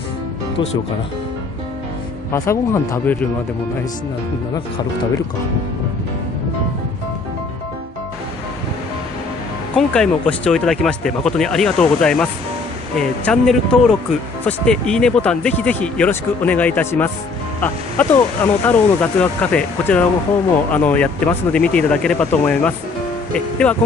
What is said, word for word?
どうしようかな。朝ごはん食べるまでもないしな、なんか軽く食べるか。今回もご視聴いただきまして誠にありがとうございます。えー、チャンネル登録、そしていいねボタンぜひぜひよろしくお願いいたします。あ, あとあの太郎の雑学カフェ、こちらの方もあのやってますので見ていただければと思います。えでは